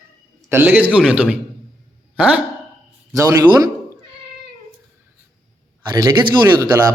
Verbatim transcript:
त्याला लगेच घेऊन येतो मी. हां जाऊन घेऊन, अरे लगेच घेऊन येतो त्याला.